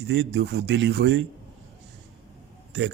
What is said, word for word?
de vous délivrer